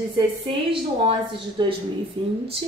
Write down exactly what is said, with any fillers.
dezesseis de onze de dois mil e vinte,